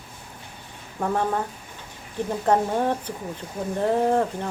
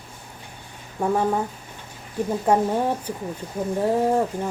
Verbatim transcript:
มามามากินน้ำกันเมื่อสุขุสุขคนเด้อพี่น้อง